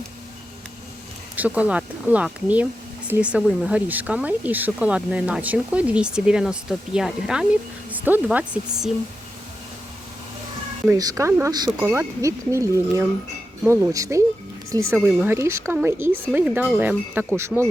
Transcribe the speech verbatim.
Шоколад Лакмі з лісовими горішками і шоколадною начинкою двісті дев'яносто п'ять грамів, сто двадцять сім. Знижка на шоколад від Millennium. Молочний з лісовими горішками і з мигдалем. Також молочний.